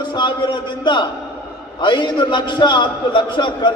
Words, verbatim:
ಸಾವಿರದಿಂದ ಐದು ಲಕ್ಷ ಹತ್ತು ಲಕ್ಷ ಖರ್ಚು